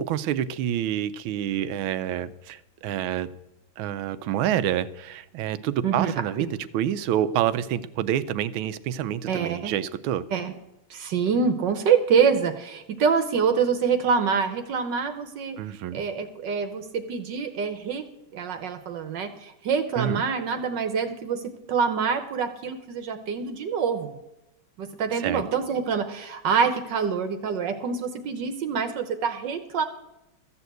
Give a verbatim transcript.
O conselho que que, eh eh, hã, como era? Eh, tudo Uhum. passa na vida, tipo isso? Ou palavras têm poder também, tem esse pensamento também, já É, escutou? é. Sim, com certeza. Então, assim, outras você reclamar. Reclamar você Uhum. é é é você pedir, é re ela ela falando, né, Uhum. reclamar nada mais é do que você clamar por aquilo que você já tendo de novo. Você tá tendo de novo. Então Certo. você reclama: "Ai, que calor, que calor", é como se você pedisse mais calor, você tá recla